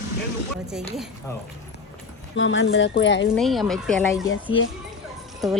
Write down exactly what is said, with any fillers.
જઈએ. મહેમાન બધા કોઈ આવ્યું નહીં, અમે પહેલા આવી ગયા છીએ તો